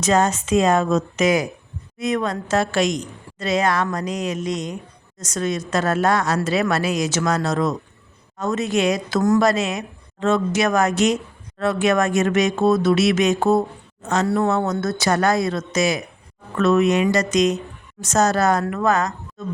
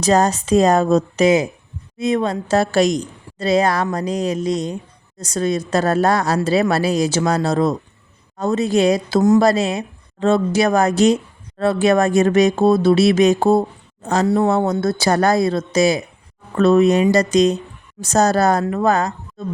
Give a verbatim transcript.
ಜಾಸ್ತಿ ಆಗುತ್ತೆ. ಉರಿಯುವಂಥ ಕೈ ಅಂದರೆ ಆ ಮನೆಯಲ್ಲಿ ಹೆಸರು ಇರ್ತಾರಲ್ಲ, ಅಂದರೆ ಮನೆ ಯಜಮಾನರು, ಅವರಿಗೆ ತುಂಬನೇ ಆರೋಗ್ಯವಾಗಿ ಆರೋಗ್ಯವಾಗಿರಬೇಕು, ದುಡಿಬೇಕು ಅನ್ನುವ ಒಂದು ಛಲ ಇರುತ್ತೆ. ಮಕ್ಕಳು, ಹೆಂಡತಿ, ಸಂಸಾರ ಅನ್ನುವ